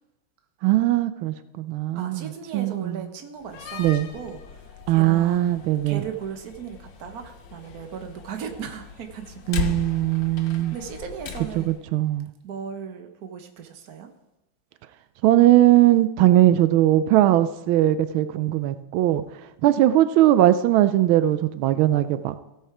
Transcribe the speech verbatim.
아 아 그러셨구나. 시드니에서 친구가. 원래 친구가 있어 네. 가지고 걔랑 아 네네. 걔를 보러 시드니를 갔다가 '나는 멜버른도 가겠다.' 해 가지고. 음. 근데 그쵸, 시드니에서는 그쵸. 뭘 보고 싶으셨어요? 저는 당연히 저도 오페라 하우스가 제일 궁금했고 사실 호주 말씀하신 대로 저도 막연하게 막